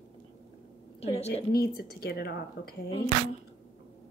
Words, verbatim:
Okay, it good. needs it to get it off, okay? Mm-hmm.